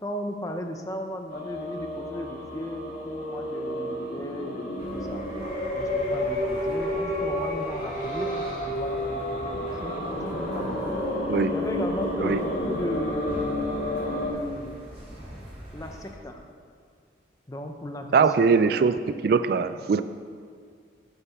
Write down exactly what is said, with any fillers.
Quand on nous parlait de ça, on m'a demandé de venir déposer le dossier pour le mois de juillet et tout ça. Je ne sais pas déposer. On se rend dans la police, on doit la oui. Il y avait également oui. de la secte. Donc, pour la ah, ok, les choses de pilote là. Oui.